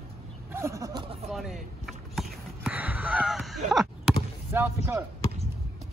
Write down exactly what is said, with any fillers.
Funny. South Dakota.